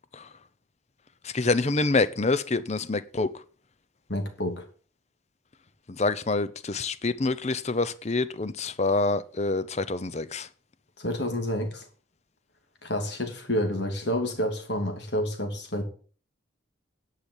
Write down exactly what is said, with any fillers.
Es geht ja nicht um den Mac, ne? Es geht um das MacBook. MacBook. Dann sage ich mal das spätmöglichste, was geht, und zwar äh, zweitausendsechs. zweitausendsechs. Krass, ich hätte früher gesagt. Ich glaube, es gab es vor, ich glaube, es gab es